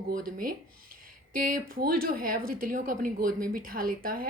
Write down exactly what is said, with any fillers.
गोद में कि फूल जो है वो तितलियों को अपनी गोद में बिठा लेता है